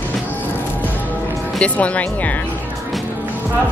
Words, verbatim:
This one right here.